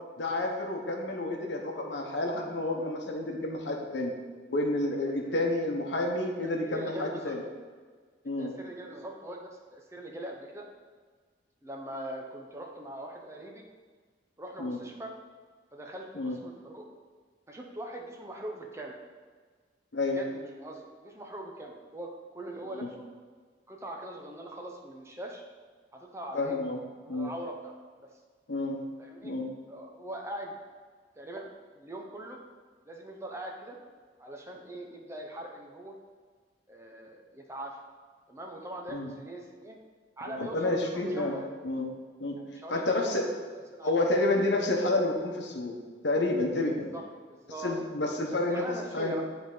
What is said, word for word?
ده عافر وكمل وقدر يتوافق مع الحياه لحد ما هو مثلا قدر يكمل حياته تاني، وان الثاني المحامي قدر يكمل حياته تاني. التاثير اللي جالي بالظبط هو نفس التاثير اللي جالي قبل كده لما كنت رحت مع واحد قريبي، رحنا مستشفى فدخلت قسم الحروق فشفت واحد جسمه محروق بالكامل. ايوه مش بهزر، جسمه محروق بالكامل، هو كل اللي هو لابسه قطعه كده صغننه خالص من الشاش حاططها على العوره بتاعته بس. فاهمني؟ هو قاعد تقريبا اليوم كله لازم يفضل قاعد كده علشان ايه؟ يبدا الحرق ان هو آه يتعافى. تمام؟ وطبعا ده ميزانيه سنين على ربنا يشفيه. فانت نفس هو تقريبا دي نفس الحاله اللي بتكون في السوق تقريبا تقريبا بس بس الفرق ان انت